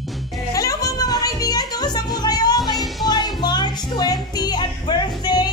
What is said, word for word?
Hello po mga kaibigan! Kumusta po kayo? Ngayon po ay March twentieth at birthday